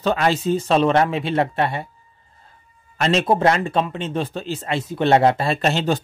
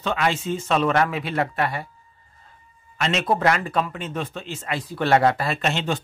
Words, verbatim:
तो आईसी सलोरा में भी लगता है। अनेकों ब्रांड कंपनी दोस्तों इस आईसी को लगाता है। कहीं दोस्तों